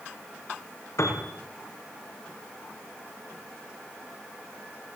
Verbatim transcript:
(no speech)